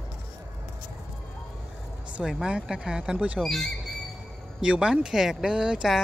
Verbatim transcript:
สวยมากนะคะท่านผู้ชมอยู่บ้านแขกเด้อจ้า